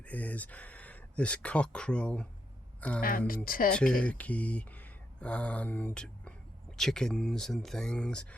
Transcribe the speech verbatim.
is this cockerel and, and turkey. turkey and chickens and things.